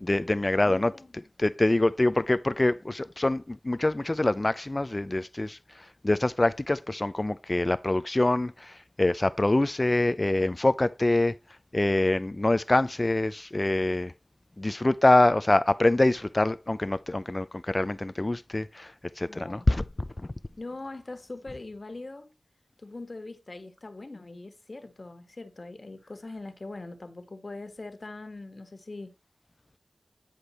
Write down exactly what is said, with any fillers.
de, de mi agrado, ¿no? Te, te- te digo, te digo porque, porque o sea, son muchas, muchas de las máximas de, de, estes- de estas prácticas, pues son como que la producción, eh, o sea, produce, eh, enfócate, eh, no descanses, eh, disfruta, o sea, aprende a disfrutar aunque no te- aunque no, aunque realmente no te guste, etcétera, ¿no? Wow. No, está súper y válido tu punto de vista y está bueno y es cierto, es cierto. Hay, hay cosas en las que, bueno, no, tampoco puede ser tan, no sé si